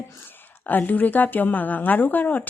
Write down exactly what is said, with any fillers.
လူတွေကပြောမှာကငါတို့ကတော့